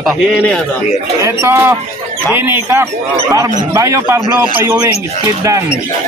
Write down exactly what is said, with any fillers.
Ini ano? Ito, Binikak, par, Bio Pablo Payuwing, Split Dan.